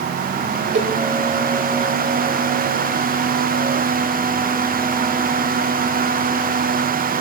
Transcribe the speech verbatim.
(no speech)